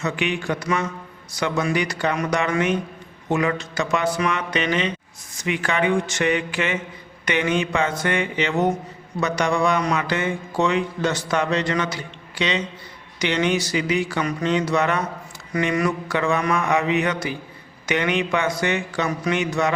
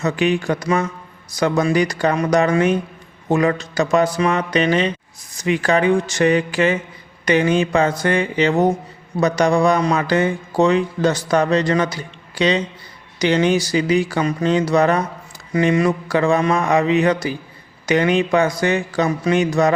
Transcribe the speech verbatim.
હકીકતમાં સંબંધિત કામદારની ઉલટ તપાસમાં તેણે સ્વીકાર્યું છે કે તેની પાસે એવું બતાવવા માટે કોઈ દસ્તાવેજ નથી કે તેની સીધી કંપની દ્વારા નિમણૂક કરવામાં આવી હતી. તેની પાસે કંપની દ્વારા